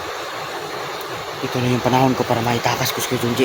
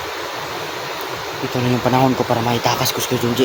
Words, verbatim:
Ito na yung panahon ko para maitakas ko si Kuya Junji.